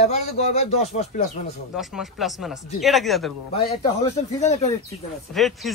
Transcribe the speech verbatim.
Average গড় ভাই দশ মাস প্লাস মাইনাস হবে। দশ মাস প্লাস মাইনাস। এটা কি জাতের গরু ভাই? একটা হলস্টাইন ফ্রিজিয়ান, একটা রেড ফ্রিজিয়ান আছে। রেড